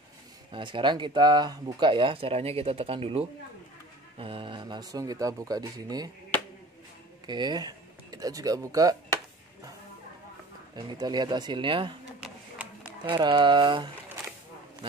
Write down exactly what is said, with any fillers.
Nah, sekarang kita buka ya. Caranya kita tekan dulu. Nah, langsung kita buka di sini. Oke, kita juga buka. Dan kita lihat hasilnya. Tara.